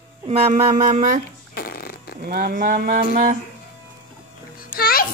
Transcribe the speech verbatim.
Mama, mama. Mama, mama. Hi.